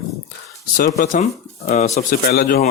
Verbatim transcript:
सर्वप्रथम सबसे पहला जो हम